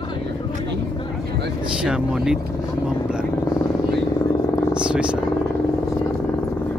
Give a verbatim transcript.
Chamonix Mont Blanc, Suiza.